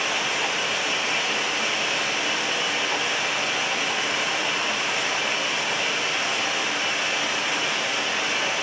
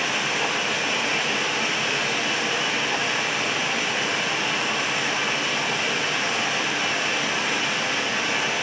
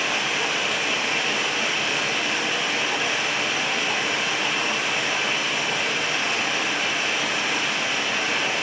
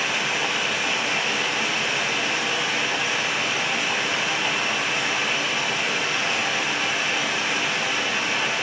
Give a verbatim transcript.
(no speech)